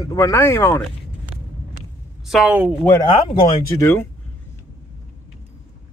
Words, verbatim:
a name on it. So what I'm going to do